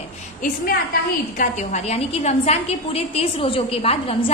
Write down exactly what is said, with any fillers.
इसमें आता है ईद का त्योहार, यानी कि रमजान के पूरे तीस रोजों के बाद रमजान